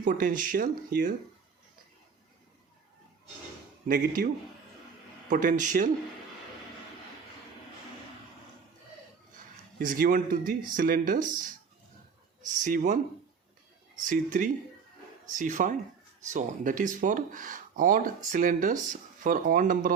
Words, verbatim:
potential here, negative potential is given to the cylinders C one, C three, C five, so on. That is for odd cylinders, for odd number of